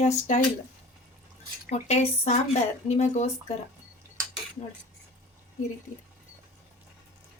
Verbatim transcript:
Style ಹೊಟ್ಟೆ ಸಾಂಬಾರ್ ನಿಮಗೋಸ್ಕರ ನೋಡಿ ಈ ರೀತಿ ಇದೆ.